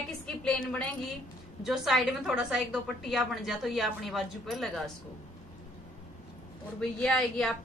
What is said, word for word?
किसकी प्लेन बनेगी, जो साइड में थोड़ा सा एक दो पट्टियां बन जाए तो ये अपनी बाजू पर लगा इसको। और भाई ये आएगी आप